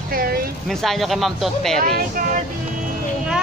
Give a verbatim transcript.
Perry. Mensahe nyo kay Ma'am Tot Perry. Hi, Daddy.